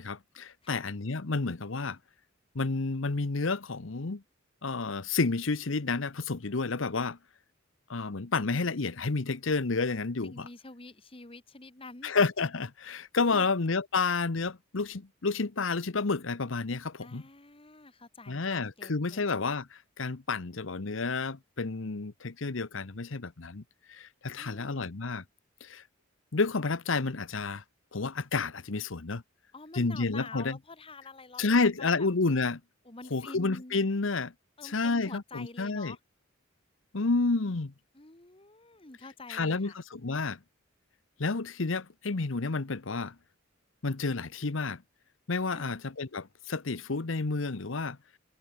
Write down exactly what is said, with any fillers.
ครับ แต่อันเนี้ยมันเหมือนกับว่า มัน มันมีเนื้อของ เอ่อ สิ่งมีชีวิตชนิดนั้นน่ะผสมอยู่ด้วย แล้วแบบว่า อ่า เหมือนปั่นไม่ให้ละเอียด ให้มี texture เนื้ออย่างงั้นอยสูิ่งอมะ ีชวิ ชีวิตชนิดนั้น ก็ประมาณว่าเนื้อปลา เนื้อลูกชิ้น ลูกชิ้นปลา ลูกชิ้นปลาหมึก อะไรประมาณเนี้ยครับผอา ม เข้าใจอา แล้ว เกค็ือไม่ใช่แบบว่าการปั่นจนแบบว่าเนื้อเป็น texture เดียวกัน ไม่ใช่แบบนั้น แล้วทานแล้วอร่อยมาก ด้วยความประทับใจมันอาจจะ ผมว่าอากาศอาจจะมีส่วนเนาะ อ๋อ มเันหย็น ๆ แล้นาว วๆ แลพอได้ ้วพอทานอะไรรใช่ ้อน ๆ อะก็ไรแบบ อุ่น ๆ อะ โอ้ โมอั้นโฮ ฟคิือน มันฟินน่ะ เติใมช่เต็มหัวใจครับผม ใเชล่ ยเนาะ อืม อืม เข้าใจทาเลนแล้วมีคยค่ะ วามสุขมาก แล้วทีเนี้ยไอ้เมนูเนี้ยมันเป็นแบบว่า มันเจอหลายที่มาก ไม่ว่า อ่า จะเป็นแบบสตรีตฟูดในเมือง หรือว่า